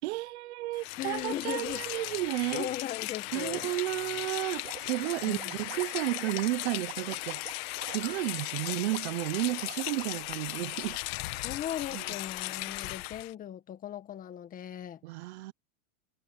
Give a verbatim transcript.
えー、双子ちゃんいいね。そうなんです。なるほどな。すごい。ろくさいとよんさいの子ってすごいですね。なんかもうみんな年子みたいな感じ。そうですよね。で、全部男の子なので。わあ。